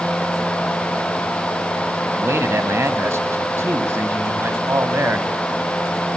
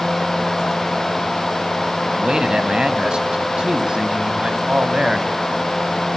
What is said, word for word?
Waited at my address. Please leave me my call there.